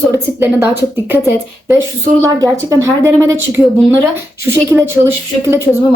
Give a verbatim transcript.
soru tiplerine daha çok dikkat et ve şu sorular gerçekten her denemede çıkıyor. Bunları şu şekilde çalış, şu şekilde çözme